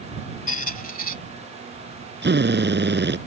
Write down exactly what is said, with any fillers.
(no speech)